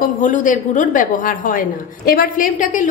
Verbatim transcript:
হলুদের গুঁড়োর ব্যবহার হয় না। এবার ফ্লেমটাকে